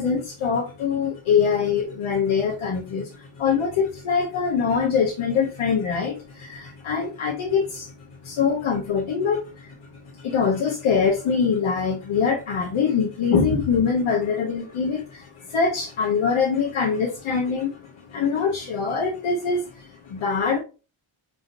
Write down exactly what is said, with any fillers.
Citizens talk to A I when they are confused. Almost it's like a non-judgmental friend, right? And I think it's so comforting, but it also scares me. Like we are are we replacing human vulnerability with such algorithmic understanding? I'm not sure if this is bad